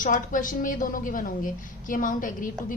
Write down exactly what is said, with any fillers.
short question में ये दोनों गिवन होंगे कि अमाउंट एग्रीड टू बी